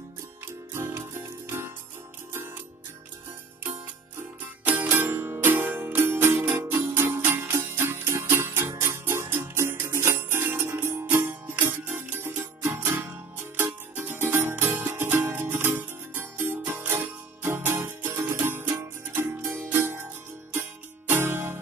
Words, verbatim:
(no speech)